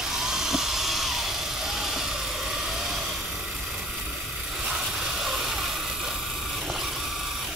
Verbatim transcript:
(no speech)